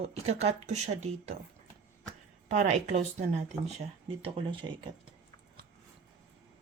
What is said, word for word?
Ikakat ko siya dito. Para i-close na natin siya. Dito ko lang siya ikat.